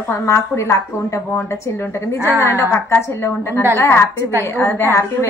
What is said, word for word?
మాకు కూడా ఇలా అక్క ఉంటే బాగుంటుంది, చెల్లి ఉంటుంది. నిజంగా అంటే ఒక అక్క చెల్లె ఉంటే కనుక హ్యాపీ హ్యాపీ